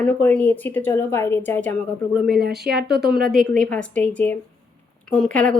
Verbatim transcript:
স্নানও করে নিয়েছি। তো চলো বাইরে যাই, জামা কাপড়গুলো মেলে আসি। আর তো তোমরা দেখলেই ফার্স্টেই যে ওম খেলা